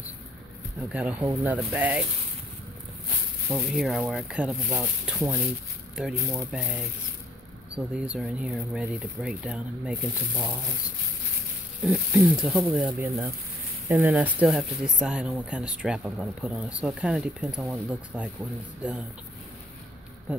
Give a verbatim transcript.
I've got a whole nother bag over here where I cut up about twenty, thirty more bags. So these are in here ready to break down and make into balls. So hopefully that'll be enough. And then I still have to decide on what kind of strap I'm going to put on it. So it kind of depends on what it looks like when it's done.